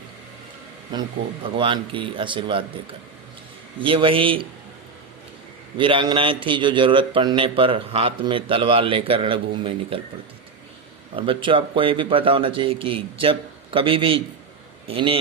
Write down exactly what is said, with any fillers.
उनको भगवान की आशीर्वाद देकर। ये वही वीरांगनाएं थी जो ज़रूरत पड़ने पर हाथ में तलवार लेकर रणभूमि में निकल पड़ती थी। और बच्चों, आपको ये भी पता होना चाहिए कि जब कभी भी इन्हें